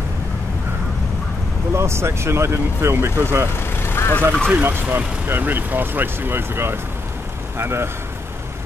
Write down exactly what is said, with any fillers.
The last section I didn't film because uh, I was having too much fun, going really fast, racing loads of guys, and uh,